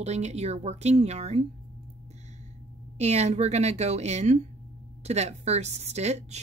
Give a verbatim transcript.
holding your working yarn, and we're going to go in to that first stitch